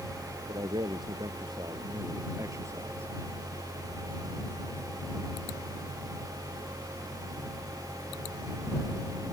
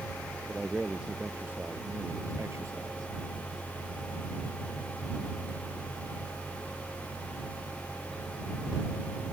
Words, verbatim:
but I rarely take exercise, exercise.